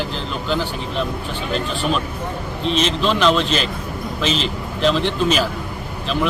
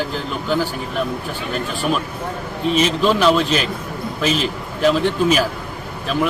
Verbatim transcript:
लोकांना सांगितलं आमच्या सगळ्यांच्या समोर की एक दोन नावं जी आहेत पहिली त्यामध्ये तुम्ही आहात, त्यामुळे